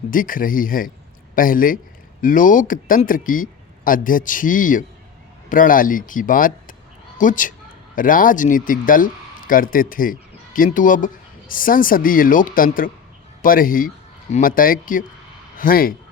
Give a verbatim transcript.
दिख रही है। पहले लोकतंत्र की अध्यक्षीय प्रणाली की बात कुछ राजनीतिक दल करते थे, किंतु अब संसदीय लोकतंत्र पर ही मतैक्य हैं।